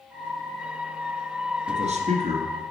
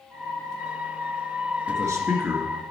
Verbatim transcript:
The speaker